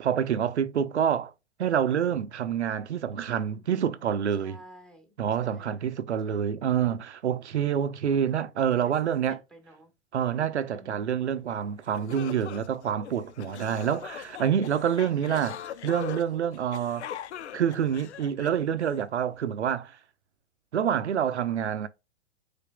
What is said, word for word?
พอไปถึงออฟฟิศปุ๊บก็ให้เราเริ่มทำงานที่สำคัญที่สุดก่อนเลใช่ยเนาะใช่สำคัญที่สุดก่อนเลยเออโอเคโอเคนะเออเราว่าเรื่องเนี้ย เปลี่ยนไปเนาะเออน่าจะจัดการเรื่องเรื่องความความยุ่งเหยิงแล้วก็ความปวดหัวได้แล้วอันนี้แล้วก็เรื่องนี้ล่ะเรื่องเรื่องเรื่องเออคือคืออย่างนี้อีกแล้วก็อีกเรื่องที่เราอยากเล่าคือเหมือนกับว่าระหว่างที่เราทำงาน